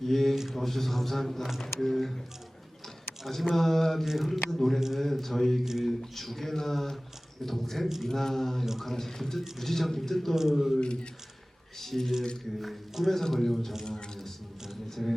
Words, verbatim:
예, 와주셔서 감사합니다. 그 마지막에 흐르는 노래는 저희 그 주게나 동생 미나 역할을 하셨던 뜻, 무지정 김뜻돌 씨의 그 꿈에서 걸려온 전화였습니다. 네, 제가